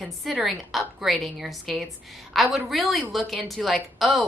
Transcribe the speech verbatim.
considering upgrading your skates, I would really look into like, oh,